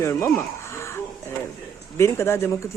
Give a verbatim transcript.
Ama e, benim kadar demokratik